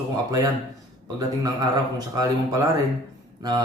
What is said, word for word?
kong applyan pagdating ng araw kung sakali mong pala rin na